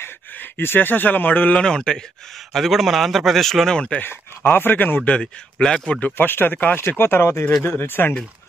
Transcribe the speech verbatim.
ఈ శేషాచలం అడవుల్లోనే ఉంటాయి, అది కూడా మన ఆంధ్రప్రదేశ్లోనే ఉంటాయి. ఆఫ్రికన్ వుడ్, అది బ్లాక్ వుడ్. ఫస్ట్ అది కాస్ట్ ఎక్కువ, తర్వాత ఈ రెడ్ రెడ్ శాండిల్.